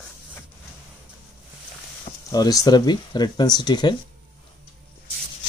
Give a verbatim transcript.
और इस तरफ भी रेड पेन से टिक है।